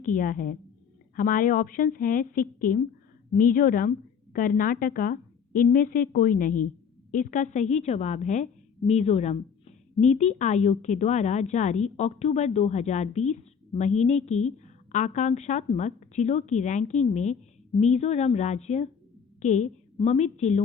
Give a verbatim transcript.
किया है। हमारे ऑप्शंस हैं सिक्किम, मिजोरम, कर्नाटका, इनमें से कोई नहीं। इसका सही जवाब है मिजोरम। नीति आयोग के द्वारा जारी अक्टूबर दो हज़ार बीस महीने की आकांक्षात्मक जिलों की रैंकिंग में मिजोरम राज्य के ममित जिलों